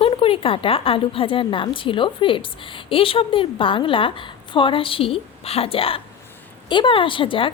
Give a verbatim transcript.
কোন করে কাটা আলু ভাজার নাম ছিল ফ্রিটস। এ শব্দের বাংলা ফরাসি ভাজা। এবার আসা যাক